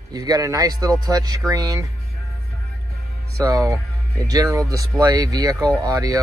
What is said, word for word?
You've got a nice little touch screen. So, a general display, vehicle, audio.